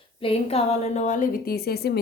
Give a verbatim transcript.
plain కావాలన్న వాళ్ళు ఇవి తీసేసి